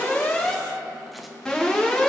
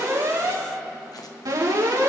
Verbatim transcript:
(no speech)